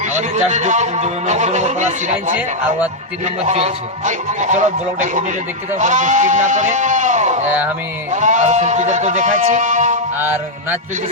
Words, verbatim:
আমাদের জাস্ট দুর্ঘটনা সিরাইছে আর ওয়ার তিন নম্বর চলছে। চলো ব্লগটা কন্টিনিউ দেখতে থাকো, স্কিপ না করে। আমি আরো শিল্পীদেরকেও দেখাচ্ছি আর নাচ চলছে।